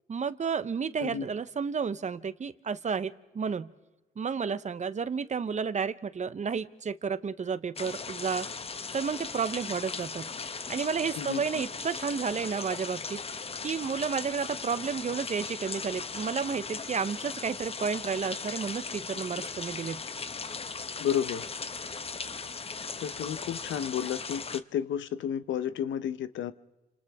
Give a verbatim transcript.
मग अ, मी त्या ह्या अगदी. त्याला समजावून सांगते, की असं आहेत म्हणून. मग मला सांगा, जर मी त्या मुलाला डायरेक्ट म्हटलं, "नाही चेक करत मी तुझा पेपर, जा." तर मग ते प्रॉब्लेम वाढत जातात. आणि मला हे हं, सवयीनं इतकं छान झालंय ना माझ्या बाबतीत, की मुलं माझ्याकडे आता प्रॉब्लेम घेऊनच यायची कमी झालीत. मला माहिती आहे, की आमचंच काहीतरी पॉइंट राहिला असणार आहे म्हणूनच टीचरनं मार्क्स कमी दिलेत. बरोबर. तर तुम्ही खूप छान बोललात, की प्रत्येक गोष्ट तुम्ही पॉझिटिव्हमध्ये घेता